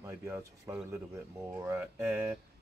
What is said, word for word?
maybe able to flow a little bit more uh, air